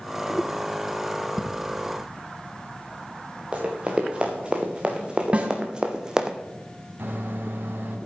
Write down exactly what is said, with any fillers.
(no speech)